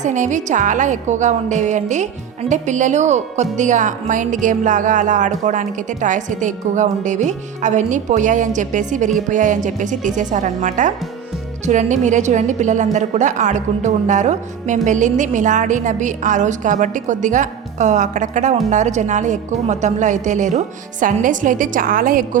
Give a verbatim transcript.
అనేవి చాలా ఎక్కువగా ఉండేవి అండి. అంటే పిల్లలు కొద్దిగా మైండ్ గేమ్ లాగా అలా ఆడుకోవడానికైతే టాయ్స్ అయితే ఎక్కువగా ఉండేవి. అవన్నీ పోయాయని చెప్పేసి విరిగిపోయాయని చెప్పేసి తీసేశారనమాట. చూడండి, మీరే చూడండి, పిల్లలందరూ కూడా ఆడుకుంటూ ఉన్నారు. మేము వెళ్ళింది మిలాడి నబీ ఆ రోజు కాబట్టి కొద్దిగా అక్కడక్కడ ఉన్నారు జనాలు, ఎక్కువ మొత్తంలో అయితే లేరు. సండేస్లో అయితే చాలా ఎక్కువ